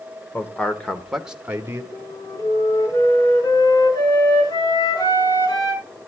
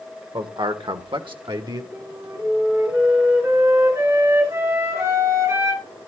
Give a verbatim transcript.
of our complex ideal.